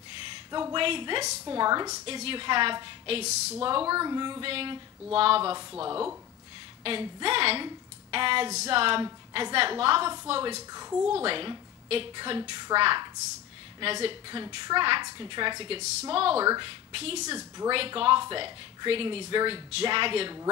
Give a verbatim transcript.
The way this forms is you have a slower moving lava flow, and then as, um, as that lava flow is cooling, it contracts. And as it contracts, contracts, it gets smaller, pieces break off it, creating these very jagged